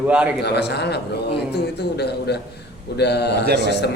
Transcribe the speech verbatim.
luar gitu. Nggak masalah bro, hmm. itu itu udah udah udah wajar sistem